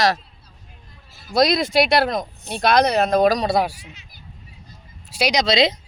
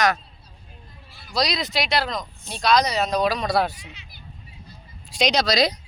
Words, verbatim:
வயிறு ஸ்ட்ரைட்டாக இருக்கணும். நீ காலை அந்த உடம்போட தான் வச்சுக்கணும். ஸ்ட்ரைட்டாக பாரு.